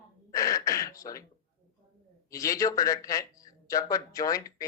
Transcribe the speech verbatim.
sorry ये जो product है जो आपको जॉइंट